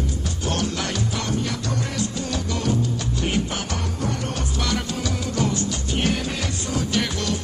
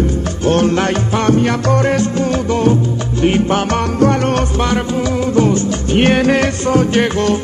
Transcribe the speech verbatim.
Con la infamia por escudo, difamando a los barbudos, y en eso llegó